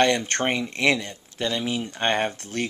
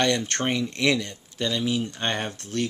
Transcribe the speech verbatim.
I am trained in it, then I mean I have the legal